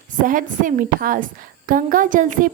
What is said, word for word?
शहद से मिठास, गंगा जल से